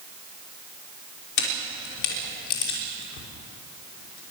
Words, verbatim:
(no speech)